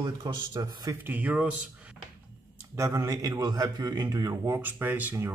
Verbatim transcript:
It costs uh, fifty euros. Definitely it will help you into your workspace, in your